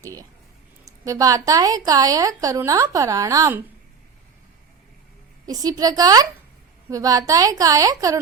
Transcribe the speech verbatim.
है। विभाताय काय करुणा पराणाम। इसी प्रकार विभाताय काय करुणा